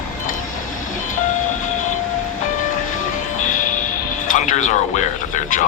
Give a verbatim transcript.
Hunters are aware that their job